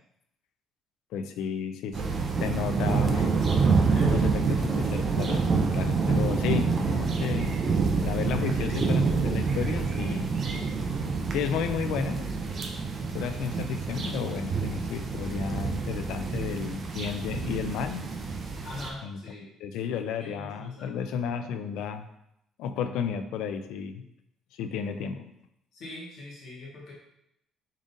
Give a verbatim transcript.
Pues sí, sí, sí, tengo otra, otros efectos que no se pueden explicar. Pero sí, eh, la ver la ficción de la historia, sí, sí es muy, muy buena. Pura ciencia ficción, pero bueno, es historia interesante del bien y el mal. Entonces, sí, yo le daría tal vez una segunda oportunidad por ahí si, si tiene tiempo.